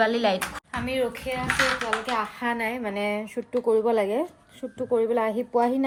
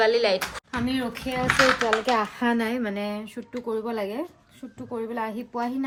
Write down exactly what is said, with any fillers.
ছোৱালী লাইট আমি ৰখি আছো এতিয়ালৈকে আহা নাই মানে শ্বুটটো কৰিব লাগে শ্বুটটো কৰিবলৈ আহি পোৱাহি